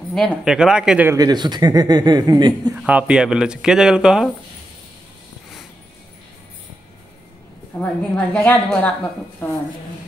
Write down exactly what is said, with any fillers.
ने ना एकरा के जगल के जे सुते ने हां पिया बेले के जगल कह हम दिन भर जगा देबो रात में